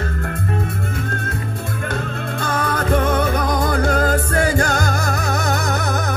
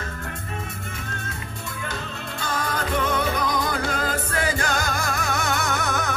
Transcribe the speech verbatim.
Adorons le Seigneur.